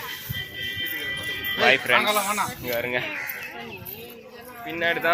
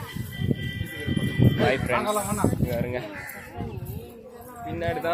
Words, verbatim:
Bye friends. இங்கே வருங்க பின்னாடி தான்